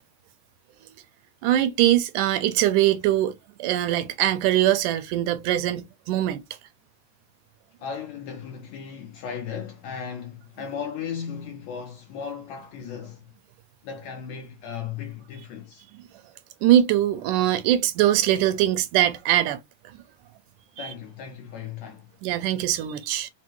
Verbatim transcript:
Uh, it is. Uh, it's a way to uh, like anchor yourself in the present moment. I will definitely try that, and I'm always looking for small practices that can make a big difference. Me too. Uh, it's those little things that add up. Thank you. Thank you for your time. Yeah. Thank you so much.